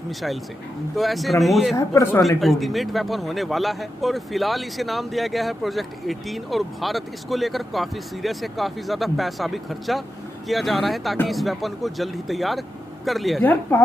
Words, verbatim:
Missile से। तो ऐसे में ये अल्टीमेट वेपन होने वाला है और फिलहाल इसे नाम दिया गया है प्रोजेक्ट अठारह और भारत इसको लेकर काफी सीरियस है, काफी ज्यादा पैसा भी खर्चा किया जा रहा है ताकि इस वेपन को जल्द ही तैयार कर लिया जाए।